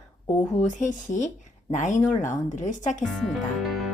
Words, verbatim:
오후 세 시 나인 홀 라운드를 시작했습니다.